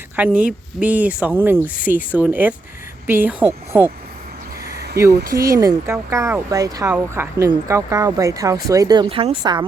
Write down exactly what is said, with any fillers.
คันนี้ บี สองหนึ่งสี่ศูนย์ เอส ปีหกหกอยู่ที่หนึ่งเก้าเก้าใบเทาค่ะหนึ่งเก้าเก้าใบเทาสวยเดิมทั้งสาม